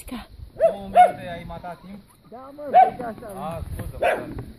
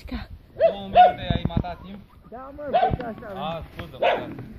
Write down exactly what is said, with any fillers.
Două minute ai matat timp? Da, mă, pe asta. A, scuză,